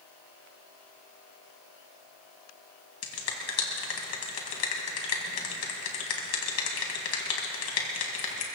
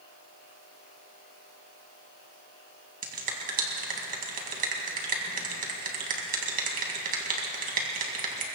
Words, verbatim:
(no speech)